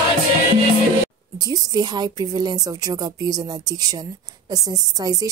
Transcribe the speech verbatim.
Due to the high prevalence of drug abuse and addiction, the sensitization